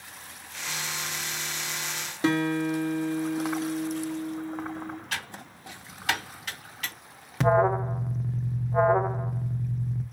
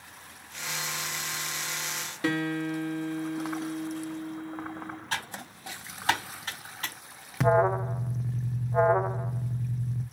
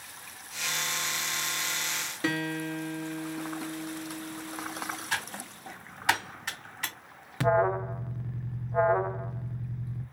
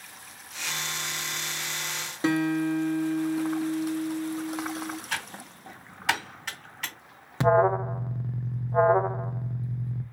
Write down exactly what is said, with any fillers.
(no speech)